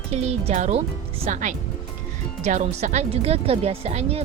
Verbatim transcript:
mewakili jarum Sa'ad. Jarum Sa'ad juga kebiasaannya